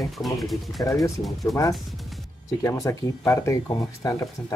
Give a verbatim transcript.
cómo glorificar a Dios y mucho más. Chequeamos aquí parte de cómo están representados